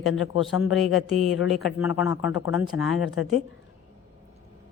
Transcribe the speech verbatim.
ಯಾಕಂದರೆ ಕೋಸಂಬರಿ ಗತಿ ಈರುಳ್ಳಿ ಕಟ್ ಮಾಡ್ಕೊಂಡು ಹಾಕೊಂಡ್ರು ಕೂಡ ಚೆನ್ನಾಗಿರ್ತೈತಿ.